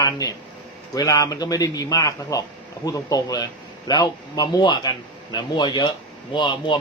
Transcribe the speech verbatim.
การเนี่ยเวลามันก็ไม่ได้มีมากนักหรอกพูดตรงๆเลยแล้วมามั่วกันนะมั่วเยอะมั่วมั่ว